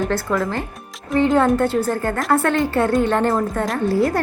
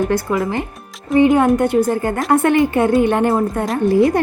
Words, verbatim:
కలిపేసుకోవడమే. Video అంతా చూసారు కదా. అసలు ఈ కర్రీ ఇలానే వండుతారా? లేదండి.